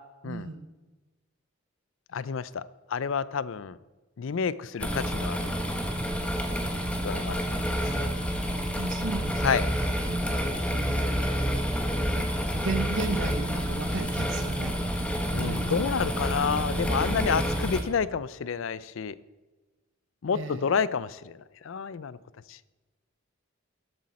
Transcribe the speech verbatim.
うん。うん。ありました。あれは多分リメイクする価値のあるドラマだと思います。はい。で、現代の解決。どうなるかな。でもあんなに熱くできないかもしれないし、もっとドええ。ライかもしれないな、今の子たち。